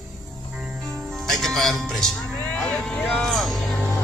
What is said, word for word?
hay que pagar un precio. ¡Aleluya!